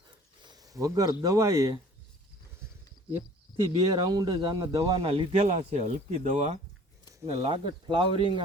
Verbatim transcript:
વગર દવાએ એકથી બે રાઉન્ડ જ આના દવાના લીધેલા છે, હલકી દવા, અને લાગત ફ્લાવરિંગ